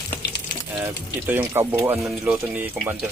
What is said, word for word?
Uh, ito yung kabuuan ng niluto ni Commander